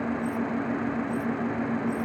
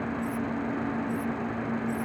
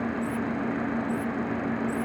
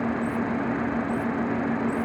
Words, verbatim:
(no speech)